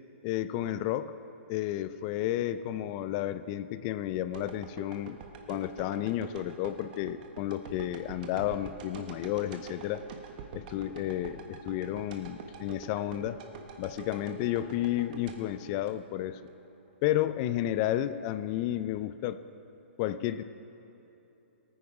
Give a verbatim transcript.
eh, con el rock. Eh, fue como la vertiente que me llamó la atención cuando estaba niño, sobre todo porque con los que andaba, mis primos mayores, etcétera, estu- eh, estuvieron en esa onda. Básicamente yo fui influenciado por eso. Pero en general a mí me gusta cualquier